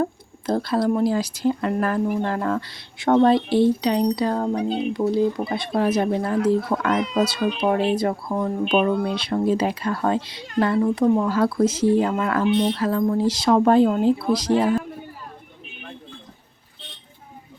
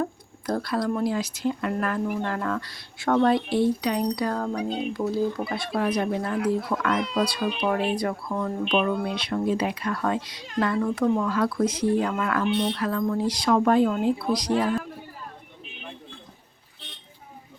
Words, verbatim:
তো খালামণি আসছে আর নানু নানা সবাই। এই টাইমটা মানে বলে প্রকাশ করা যাবে না। দীর্ঘ আট বছর পরে যখন বড় মেয়ের সঙ্গে দেখা হয়, নানু তো মহা খুশি, আমার আম্মু খালামণি সবাই অনেক খুশি। আর